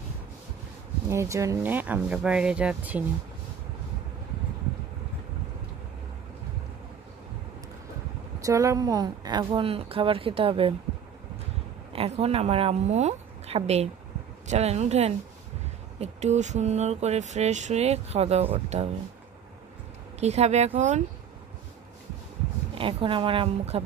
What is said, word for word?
এই জন্যে আমরা বাইরে যাচ্ছি না। চল আম্মু, এখন খাবার খেতে হবে। এখন আমার আম্মু খাবে, চলেন উঠেন, একটু সুন্দর করে ফ্রেশ হয়ে খাওয়া দাওয়া করতে হবে। কি খাবে এখন? এখন আমার আম্মু খাবে।